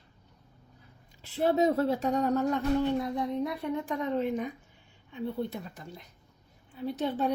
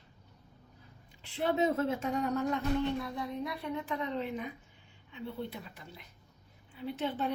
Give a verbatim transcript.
সবে কইবা তারা আমার লাগানো না জানি না কেন তারা রয়ে না আমি কইতে পারতাম না আমি তো একবারে